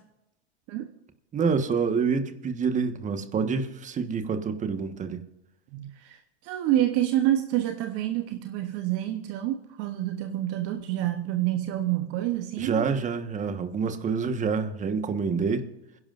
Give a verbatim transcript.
Hum? Não, eu só eu ia te pedir ali, mas pode seguir com a tua pergunta ali. Não, eu ia questionar se tu já tá vendo o que tu vai fazer, então, por causa do teu computador, tu já providenciou alguma coisa, assim? Já, já, já. Algumas coisas eu já, já encomendei.